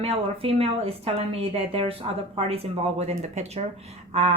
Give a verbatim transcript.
male or female is telling me that there's other parties involved within the picture. Uh,